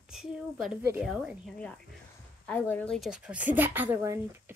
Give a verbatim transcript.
to but a video, and here we are. I literally just posted that other one